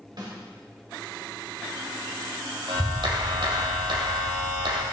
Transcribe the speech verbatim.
(no speech)